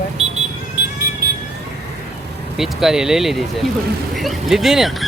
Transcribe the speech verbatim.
પિચકારી લઈ લીધી છે. લીધી ને